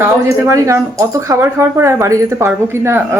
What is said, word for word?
তাও যেতে পারি, কারণ অত খাবার খাওয়ার পরে আর বাড়ি যেতে পারবো কিনা